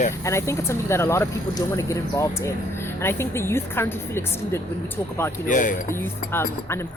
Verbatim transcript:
And I think it's something that a lot of people don't want to get involved in. And I think the youth currently feel excluded when we talk about, you know, yeah, yeah. the youth um, unemployment.